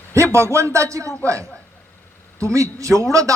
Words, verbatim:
ही भगवंताची कृपा आहे. तुम्ही जेवढं